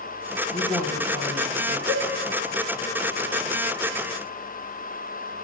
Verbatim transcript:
You want to find out.